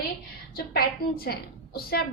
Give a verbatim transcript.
जो पैटर्न्स हैं उससे आप